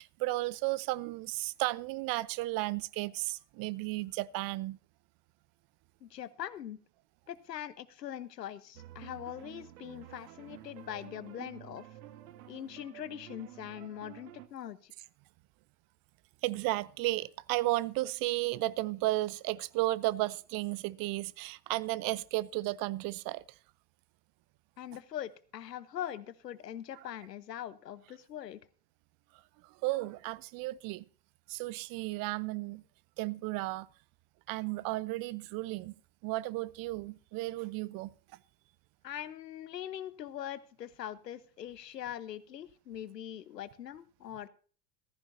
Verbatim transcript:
but also some stunning natural landscapes, maybe Japan. Japan. That's an excellent choice. I have always been fascinated by their blend of ancient traditions and modern technology. Exactly. I want to see the temples, explore the bustling cities, and then escape to the countryside. And the food. I have heard the food in Japan is out of this world. Oh, absolutely. Sushi, ramen, tempura. I'm already drooling. What about you? Where would you go? I'm leaning towards the Southeast Asia lately, maybe Vietnam or